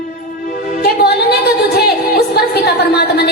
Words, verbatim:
के बोलने को तुझे उस पर पिता परमात्मा ने